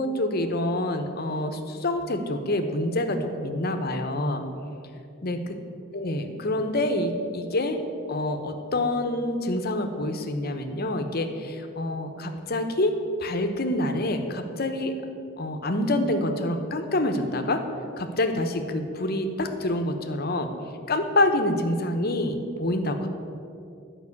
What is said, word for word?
쪽에 이런 어 수정체 쪽에 문제가 쪼끔 있나 봐요. 네 그 네. 그런데 이 이게 어 어떤 증상을 보일 수 있냐면요. 이게 어 갑자기 밝은 날에 갑자기 어 암전된 것처럼 깜깜해졌다가 갑자기 다시 그 불이 딱 들어온 것처럼 깜빡이는 증상이 보인다고